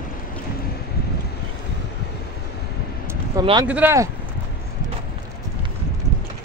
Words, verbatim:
सलमान किधर है?